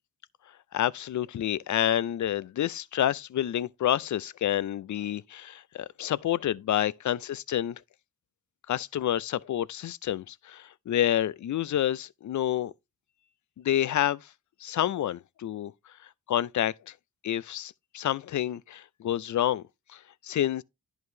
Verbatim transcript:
Absolutely. And uh, this trust building process can be uh, supported by consistent customer support systems where users know they have someone to contact if s- something goes wrong. Since